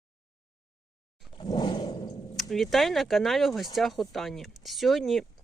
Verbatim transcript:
Вітаю на каналі «В гостях у Тані». Сьогодні